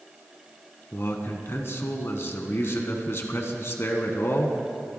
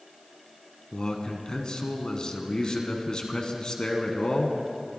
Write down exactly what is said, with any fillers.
Well, Compensal is the reason of his presence there at all.